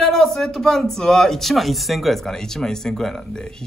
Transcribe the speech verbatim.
こちらのスウェットパンツはいちまんせんくらいですかね。いちまんせんくらいなんで、非